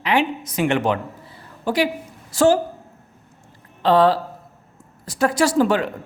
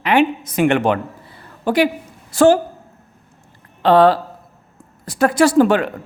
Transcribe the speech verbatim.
and single bond. Okay, so uh, structures number